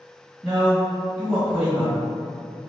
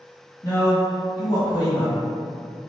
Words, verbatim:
No, you won't put him up.